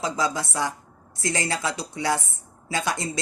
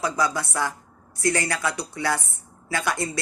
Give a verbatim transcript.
pagbabasa, sila'y nakatuklas, nakaimbe